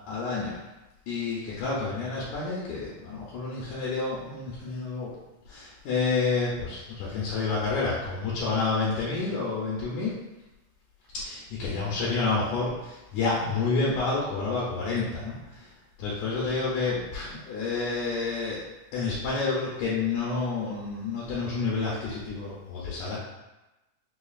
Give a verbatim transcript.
al año. Y que claro, que venían a España y que a lo mejor un ingeniero, un ingeniero eh, pues, recién salido de la carrera, con mucho ganaba veinte mil o veintiún mil, y que ya un señor a lo mejor ya muy bien pagado cobraba cuarenta, ¿no? Entonces por eso te digo que eh, en España yo creo que no, no tenemos un nivel adquisitivo o de salario